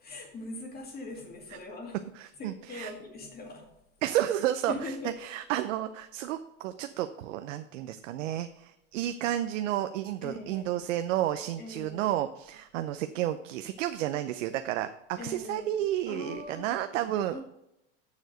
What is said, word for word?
難しいですね、それは。設計枠にしては。そうそうそう。で、あの、すごくこうちょっとこう、なんていうんですかね。いい感じのインド、インええド製の真鍮ええの、あの、石鹸置き、石鹸置きじゃないんですよ。だから、アクセサええあリーかな、多分。あ